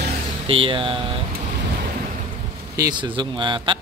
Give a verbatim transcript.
Thì khi sử dụng tắt